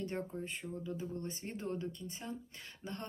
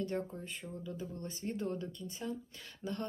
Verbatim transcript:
Дякую, що додивились відео до кінця. Нагадую,